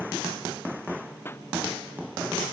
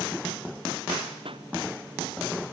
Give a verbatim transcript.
(no speech)